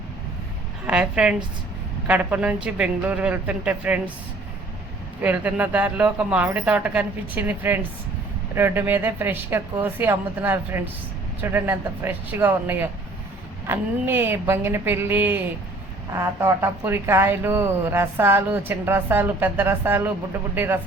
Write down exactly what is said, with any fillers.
Hi friends, Kadapa నుంచి బెంగళూరు వెళ్తుంటే friends వెళ్తున్న దారిలో ఒక మామిడి తోట కనిపించింది ఫ్రెండ్స్. రోడ్డు మీదే ఫ్రెష్గా కోసి అమ్ముతున్నారు ఫ్రెండ్స్. చూడండి ఎంత ఫ్రెష్గా ఉన్నాయో. అన్నీ బంగినపల్లి, తోటపూరి కాయలు, రసాలు, చిన్న రసాలు, పెద్ద రసాలు, బుడ్డి బుడ్డి రసాలు.